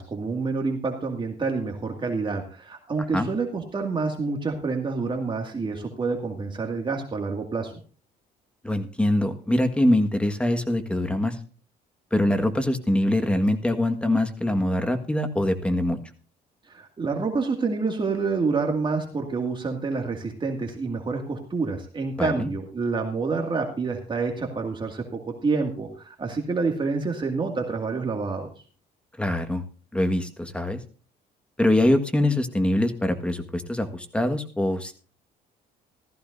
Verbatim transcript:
como un menor impacto ambiental y mejor calidad. Aunque Ajá. suele costar más, muchas prendas duran más y eso puede compensar el gasto a largo plazo. Lo entiendo. Mira que me interesa eso de que dura más. Pero la ropa sostenible realmente aguanta más que la moda rápida o depende mucho. La ropa sostenible suele durar más porque usan telas resistentes y mejores costuras. En Vale. cambio, la moda rápida está hecha para usarse poco tiempo, así que la diferencia se nota tras varios lavados. Claro, lo he visto, ¿sabes? Pero ¿y hay opciones sostenibles para presupuestos ajustados o